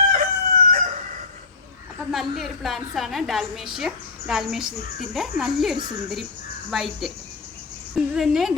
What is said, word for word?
അപ്പം നല്ലൊരു പ്ലാന്റ്സാണ് ഡാൽമേഷ്യ. ഡാൽമേഷ്യത്തിൻ്റെ നല്ലൊരു സുന്ദരി വൈറ്റ്. ഇത് തന്നെ